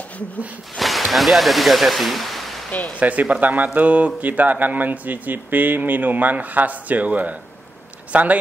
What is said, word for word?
Nanti ada tiga sesi. Okay. Sesi pertama tuh kita akan mencicipi minuman khas Jawa. Santai